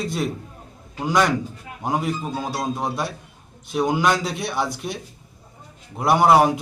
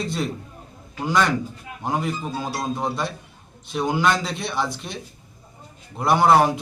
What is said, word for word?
যে উন্নয়ন মানবিক মমতা বন্দ্যোপাধ্যায় সেই উন্নয়ন দেখে আজকে ঘোড়ামারা অঞ্চল